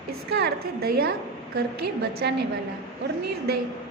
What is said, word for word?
इसका अर्थ है दया करके बचाने वाला और निर्दय।